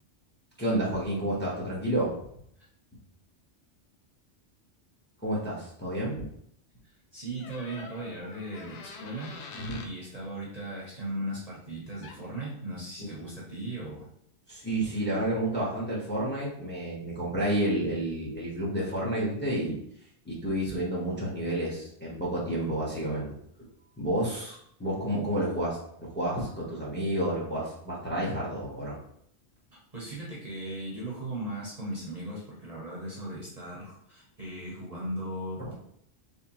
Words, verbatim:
¿Qué onda, Joaquín? ¿Cómo estás? ¿Todo tranquilo? ¿Cómo estás? ¿Todo bien? Sí, todo bien, acabo de llegar de, de la escuela y estaba ahorita echando unas partiditas de Fortnite. No sé si te gusta a ti o... Sí, sí, la verdad que me gusta bastante el Fortnite. Me, me compré ahí el, el, el club de Fortnite, ¿viste? Y, y estuve subiendo muchos niveles en poco tiempo, básicamente. ¿Vos, vos cómo, cómo lo jugás? ¿Lo jugás con tus amigos? ¿Lo jugás más tryhard o o no? Pues fíjate que yo lo juego más con mis amigos porque la verdad eso de estar eh, jugando